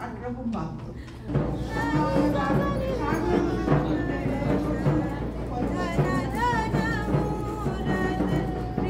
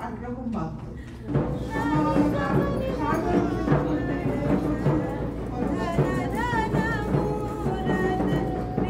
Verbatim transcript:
একরকম বাধ্য